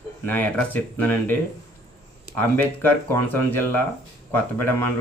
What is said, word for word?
నా అడ్రస్ చెప్తున్నానండి. అంబేద్కర్ కోనసీమ జిల్లా కొత్తపేట మండలం